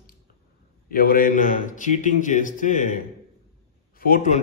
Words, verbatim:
ఎవరైనా చీటింగ్ చేస్తే four twenty